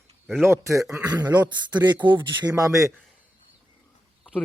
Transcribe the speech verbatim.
lot, lot stryków. Dzisiaj mamy